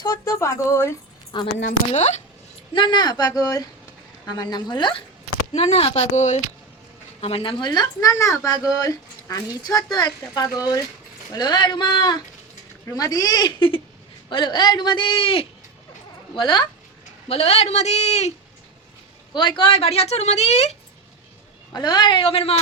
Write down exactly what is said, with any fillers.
ছোট্ট পাগল, আমার নাম হলো নানা পাগল, আমার নাম হলো নানা পাগল, আমার নাম হলো নানা পাগল, আমি ছোট্ট একটা পাগল। বলো এ রুমা, রুমাদি, বলো এ রুমাদি, বলো বলো এ রুমাদি, কই কই বাড়ি আছো রুমাদি, বলো এ ওমের মা।